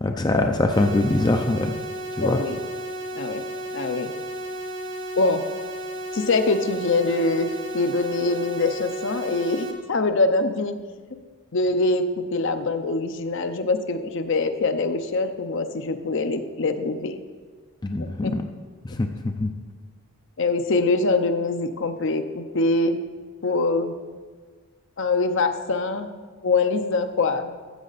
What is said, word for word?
Donc ça, ça fait un peu bizarre quand même, tu vois. Ok. Ah oui, ah oui. Bon, tu sais que tu viens de me donner l'une des chansons et ça me donne envie de réécouter la bande originale. Je pense que je vais faire des recherches pour voir si je pourrais les, les trouver. Mais oui, c'est le genre de musique qu'on peut écouter pour, en rêvassant ou en lisant, quoi.